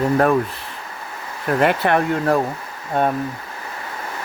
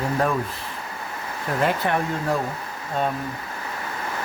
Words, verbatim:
in those. So that's how you know um,